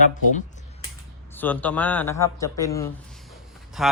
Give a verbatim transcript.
ครับผมส่วนต่อมานะครับจะเป็น